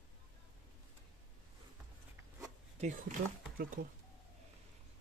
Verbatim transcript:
देखो तो, रुको।